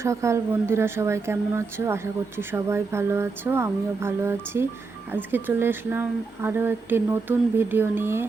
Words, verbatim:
সকাল বন্ধুরা, সবাই কেমন আছো? আশা করছি সবাই ভালো আছো, আমিও ভালো আছি। আজকে চলে আসলাম আরও একটি নতুন ভিডিও নিয়ে।